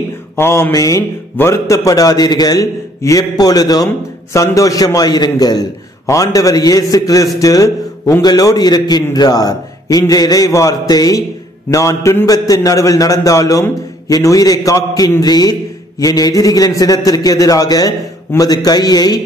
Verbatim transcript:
ஆமீன். வருத்தப்படாதீர்கள், எப்பொழுதும் சந்தோஷமாயிருங்கள். ஆண்டவர் இயேசு கிறிஸ்து உங்களோடு இருக்கின்றார். இன்றைய இறை வார்த்தை, நான் துன்பத்தின் நடுவில் நடந்தாலும் என் உயிரை காக்கின்றீர், என் எதிரிகளின் சினத்திற்கு எதிராக உமது கையை